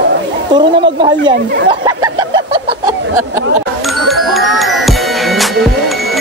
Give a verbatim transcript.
Turo na magmahal yan.